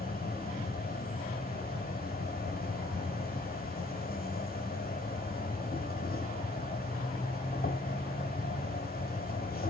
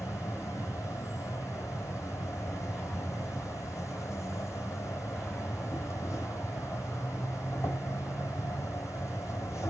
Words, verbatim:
(no speech)